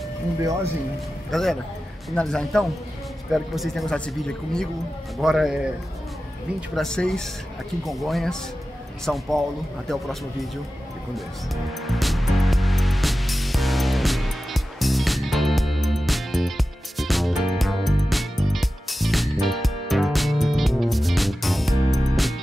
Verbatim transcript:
um BOzinho. Galera, finalizar então. Espero que vocês tenham gostado desse vídeo aqui comigo. Agora é vinte para seis aqui em Congonhas, São Paulo. Até o próximo vídeo. Fique com Deus.